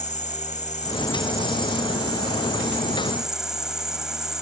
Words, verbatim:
(no speech)